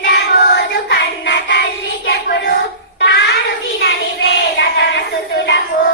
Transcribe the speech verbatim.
కన్న తల్లికెప్పుడు తాను తినని వేళ తన సుతులకు